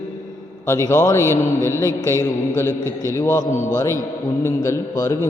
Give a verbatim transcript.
அதிகாலை எனும் வெள்ளை கயிறு உங்களுக்கு தெளிவாகும் வரை உண்ணுங்கள், பருகுங்கள்.